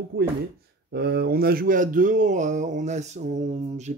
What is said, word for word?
beaucoup aimé. Euh, on a joué à deux, on a, on, j'ai